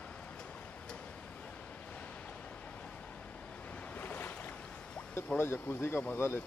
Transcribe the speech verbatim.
थोड़ा जकूज़ी का मज़ा लेते